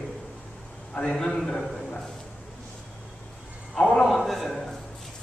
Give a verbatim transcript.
அது என்னன்றது அவளும் வந்து